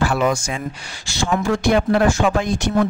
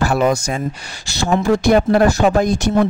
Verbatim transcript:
ভালো আছেন। সম্প্রতি আপনারা সবাই ইতিমধ্যে